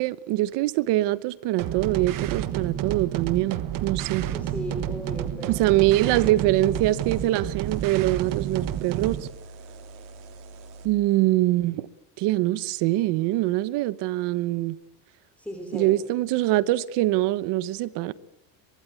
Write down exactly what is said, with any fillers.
Yo es que he visto que hay gatos para todo y hay perros para todo también, no sé. Sí, obvio, o sea, a mí las diferencias que dice la gente de los gatos y los perros, mmm, tía, no sé, ¿eh? No las veo tan... Sí, sí, Yo he sí. visto muchos gatos que no, no se separan.